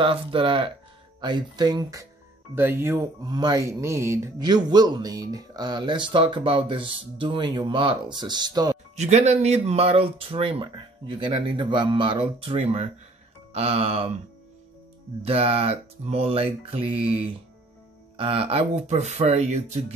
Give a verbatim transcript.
stuff that I, I think that you might need, you will need. Uh, let's talk about this doing your models, a stone. You're gonna need model trimmer. You're gonna need a model trimmer um, that more likely, uh, I would prefer you to get